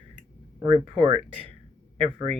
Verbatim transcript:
report every